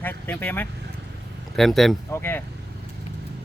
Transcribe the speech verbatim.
เต็มเฟรมไหมเต็มเต็มโอเค